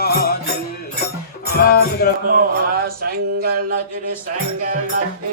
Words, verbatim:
Sengel na diri, sengel na diri.